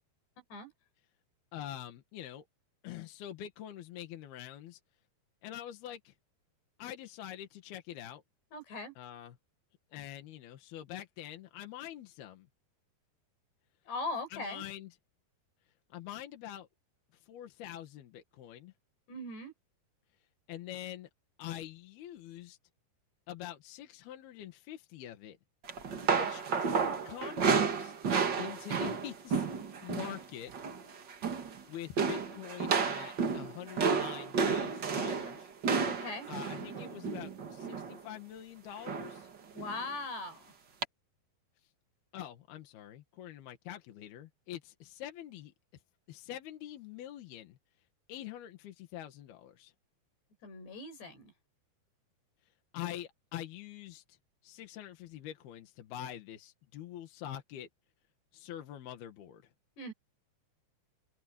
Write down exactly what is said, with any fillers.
Uh-huh. Um, you know, so Bitcoin was making the rounds, and I was like, I decided to check it out. Okay. Uh, and you know, so back then I mined some. Oh, I okay. mined, I mined about four thousand Bitcoin. Mm-hmm. And then I used about six hundred fifty of it, which converts into today's market with Bitcoin at one hundred nine thousand dollars. Okay. Uh, I think it was about sixty-five million dollars. Wow. Oh, I'm sorry. According to my calculator, it's seventy, seventy million eight hundred fifty thousand dollars. That's amazing. I I used six hundred fifty Bitcoins to buy this dual socket server motherboard. Hmm.